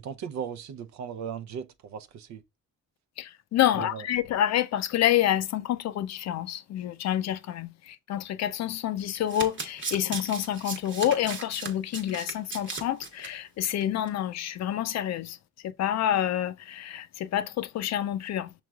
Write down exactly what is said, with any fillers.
Tenté de voir aussi de prendre un jet pour voir ce que c'est. Non, Mais bon, arrête, arrête, parce que là, il y a cinquante euros de différence. Je tiens à le dire quand même. Entre quatre cent soixante-dix euros et cinq cent cinquante euros. Et encore sur Booking, il est à cinq cent trente. C'est, non, non, je suis vraiment sérieuse. C'est pas, euh, c'est pas trop trop cher non plus, hein.